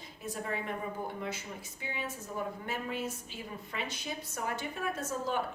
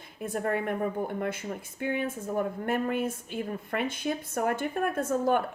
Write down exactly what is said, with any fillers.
is a very memorable emotional experience. There's a lot of memories, even friendships. So I do feel like there's a lot